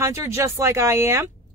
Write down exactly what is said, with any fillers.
hunter just like I am.